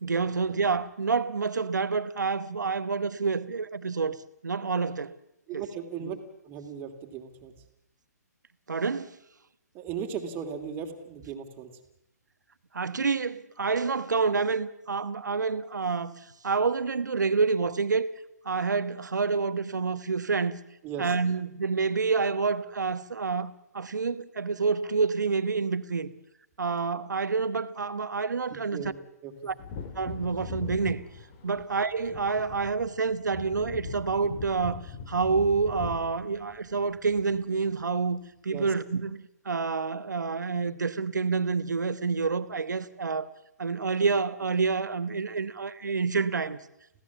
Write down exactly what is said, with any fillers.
Game of Thrones, yeah, not much of that, but I've I've watched a few ep- episodes, not all of them. In what, Yes. in what episode have you left the Game of Thrones? Pardon? In which episode have you left the Game of Thrones? Actually, I did not count. I mean, um, I mean, uh, I wasn't into regularly watching it. I had heard about it from a few friends, Yes. and then maybe I watched uh, s- uh, a few episodes, two or three, maybe in between. Uh, I don't know, but um, I do not understand Okay. Okay. what from the beginning. But I, I, I have a sense that you know it's about uh, how uh, yeah, it's about kings and queens, how people Yes. uh, uh, different kingdoms in U S and Europe, I guess. Uh, I mean, earlier, earlier um, in, in uh, ancient times.